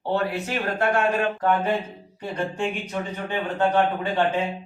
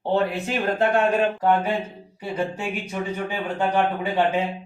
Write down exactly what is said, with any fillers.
और ऐसे ही वृत्ताकार अगर हम कागज के गत्ते की छोटे छोटे वृत्ताकार टुकड़े काटे